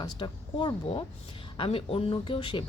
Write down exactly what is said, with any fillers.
কাজটা করব আমি অন্যকেও সে